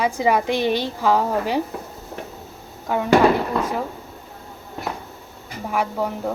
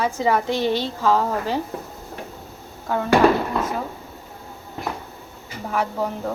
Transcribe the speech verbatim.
আজ রাতে এই খাওয়া হবে, কারণ কালী পুজো, ভাত বন্ধ।